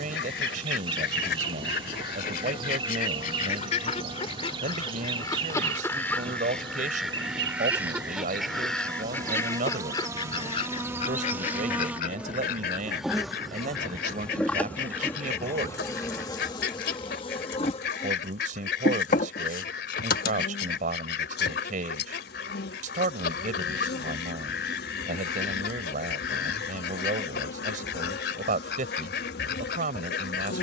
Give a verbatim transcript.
At their chains after these men, as the white-haired man turned to take them. Then began a curious three-cornered altercation. Alternately, I approached one and another of the three men, first to the gray-haired man to let me land, and then to the drunken captain to keep me aboard. Poor brute seemed horribly scared, and crouched in the bottom of its little cage. Startling vividness to my mind. I had been a mere lad then, and Moreau was, I suppose, about fifty, a prominent and master